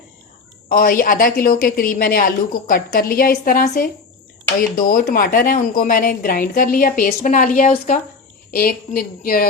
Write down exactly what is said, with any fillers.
और ये आधा किलो के करीब मैंने आलू को कट कर लिया इस तरह से। और ये दो टमाटर हैं, उनको मैंने ग्राइंड कर लिया, पेस्ट बना लिया है उसका। एक